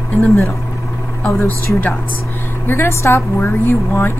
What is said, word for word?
in the middle of those two dots. You're gonna stop where you want